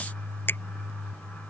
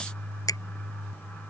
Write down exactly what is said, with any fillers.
(no speech)